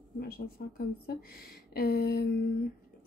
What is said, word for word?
Moi, je vais le faire comme ça. Euh,